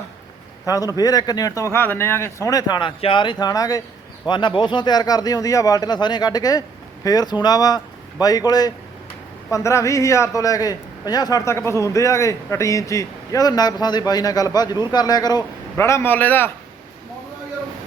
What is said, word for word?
ਥਾਣਾ ਤੁਹਾਨੂੰ ਫੇਰ ਇੱਕ ਨੇੜ ਤੋਂ ਵਿਖਾ ਦਿੰਨੇ ਆਗੇ। ਸੋਹਣੇ ਥਾਣਾ ਚਾਰ ਹੀ ਥਾਣਾਗੇ। ਵਾਨਾ ਬਹੁਤ ਸੋਹਣਾ ਤਿਆਰ ਕਰਦੀ ਹੁੰਦੀ ਆ। ਬਾਲਟੀਆਂ ਸਾਰੀਆਂ ਕੱਢ ਕੇ ਫੇਰ ਸੂਣਾ ਵਾ। ਬਾਈ ਕੋਲੇ ਪੰਦਰਾਂ ਵੀਹ ਹਜ਼ਾਰ ਤੋਂ ਲੈ ਕੇ ਪੰਜਾਹ ਸੱਠ ਤੱਕ ਪਸ਼ੂ ਹੁੰਦੇ ਆਗੇ ਰੂਟੀਨ 'ਚ ਹੀ। ਜਦੋਂ ਨਾ ਪਸੰਦ ਦੀ ਬਾਈ ਨਾਲ ਗੱਲਬਾਤ ਜ਼ਰੂਰ ਕਰ ਲਿਆ ਕਰੋ। ਬੜਾ ਮੁੱਲ ਇਹਦਾ